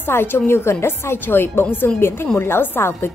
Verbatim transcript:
sai trông như gần đất sai trời bỗng dưng biến thành một lão già với